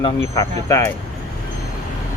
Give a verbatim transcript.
น้องมีผักอยู่ใต้